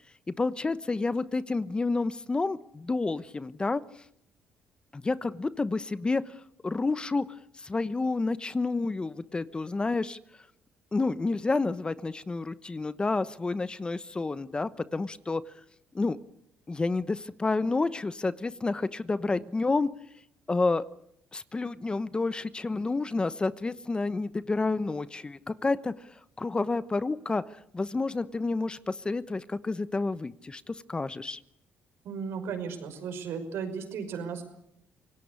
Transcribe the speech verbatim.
И получается, я вот этим дневным сном долгим, да, я как будто бы себе рушу свою ночную вот эту, знаешь, ну, нельзя назвать ночную рутину, да, а свой ночной сон, да, потому что, ну, я не досыпаю ночью, соответственно, хочу добрать днем, э, сплю днем дольше, чем нужно, соответственно, не добираю ночью. И какая-то круговая порука, возможно, ты мне можешь посоветовать, как из этого выйти. Что скажешь? Ну, конечно, слушай, это действительно